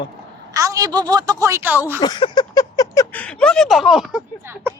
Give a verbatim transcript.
Ang ibuboto ko ikaw. Bakit ako?